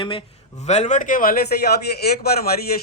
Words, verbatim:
में वेलवेट के वाले से ही आप ये एक बार हमारी ये